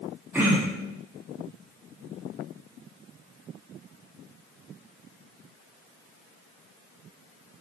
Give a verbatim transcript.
(no speech)